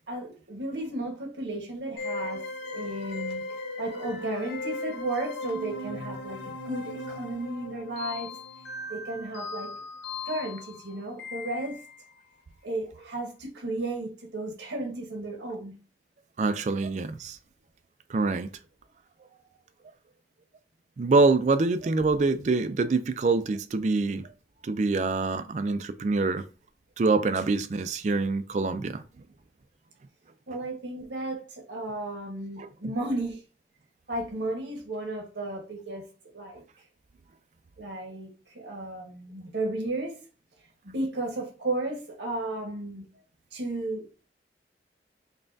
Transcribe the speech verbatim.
uh, really small population that has um, like all guarantees at work, so they can have like a good economy in their lives. They can have like guarantees, you know. The rest uh, has to create those guarantees on their own. Actually, yes. Correct. Well, what do you think about the, the, the difficulties to be to be a, an entrepreneur, to open a business here in Colombia? Well, I think that um, money, like money, is one of the biggest like like um, barriers, because of course um, to